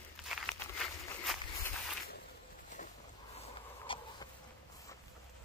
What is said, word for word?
(no speech)